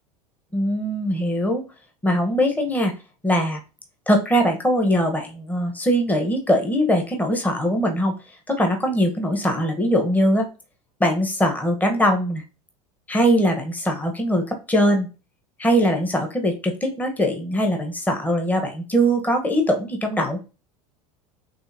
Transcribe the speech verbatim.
Ừm, hiểu. Mà hổng biết á nha, là thực ra bạn có bao giờ bạn, ờ, suy nghĩ kỹ về cái nỗi sợ của mình hông? Tức là nó có nhiều cái nỗi sợ là ví dụ như á, bạn sợ đám đông nè, hay là bạn sợ cái người cấp trên, hay là bạn sợ cái việc trực tiếp nói chuyện, hay là bạn sợ là do bạn chưa có cái ý tưởng gì trong đầu?